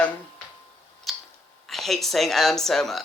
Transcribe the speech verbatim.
Um, I hate saying um so much.